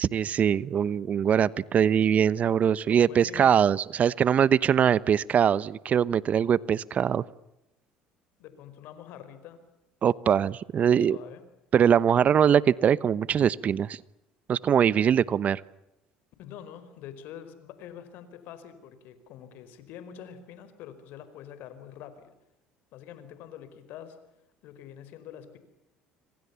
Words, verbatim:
Sí, sí, un, un guarapito ahí bien sabroso. Y de pescados, ¿sabes que no me has dicho nada de pescados? Yo quiero meter algo de pescado. De pronto una mojarrita, Opa, eh, suave. pero la mojarra no es la que trae como muchas espinas. No es como difícil de comer. No, no, de hecho es, ba- es bastante fácil porque como que sí tiene muchas espinas, pero tú se las puedes sacar muy rápido. Básicamente cuando le quitas lo que viene siendo la espina